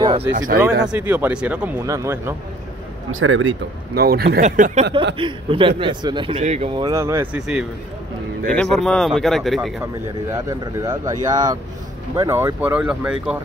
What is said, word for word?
Ya, sí, si tú lo ves así, tío, pareciera como una nuez, ¿no? Un cerebrito, no una nuez. Una nuez, una nuez. Sí, como una nuez, sí, sí. Debe Tiene forma muy característica. Fa familiaridad, en realidad, allá, bueno, hoy por hoy los médicos